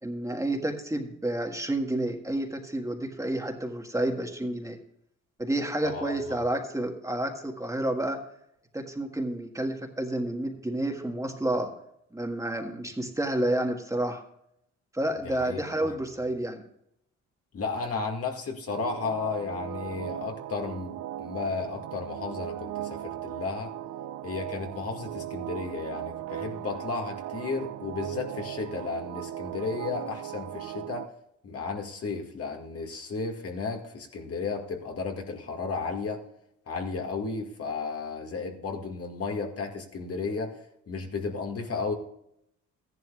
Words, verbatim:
ان اي تاكسي ب عشرين جنيه، اي تاكسي بيوديك في اي حته في بورسعيد ب عشرين جنيه. فدي حاجه كويسه، على اه عكس على عكس القاهره بقى. التاكسي ممكن يكلفك ازيد من مية جنيه في مواصله ما ما مش مستاهله يعني بصراحه. فلا، دي ده دي حلاوه حقيقة. بورسعيد يعني. لا انا عن نفسي بصراحة يعني اكتر ما اكتر محافظة انا كنت سافرت لها هي كانت محافظة اسكندرية. يعني كنت بحب اطلعها كتير وبالذات في الشتاء، لان اسكندرية احسن في الشتاء عن الصيف. لان الصيف هناك في اسكندرية بتبقى درجة الحرارة عالية عالية قوي، فزائد برضو ان المية بتاعت اسكندرية مش بتبقى نظيفة قوي